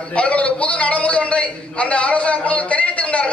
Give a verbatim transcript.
அவர்கள் ஒரு புது நடைமுறை ஒன்றை அந்த ஆலோசனை குழு தெரிவித்திருந்தார்கள்.